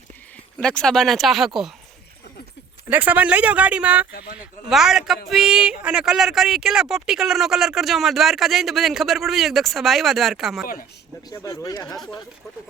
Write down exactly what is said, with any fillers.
દક્ષાબાના ચાહકો દક્ષાબાન લઈ જાઓ ગાડીમાં. વાળ કપવી અને કલર કરી કેટલા પોપટી કલરનો કલર કરજો. અમારે દ્વારકા જઈને તો બધાને ખબર પડવી જોઈએ દક્ષાબા આવ્યા દ્વારકામાં.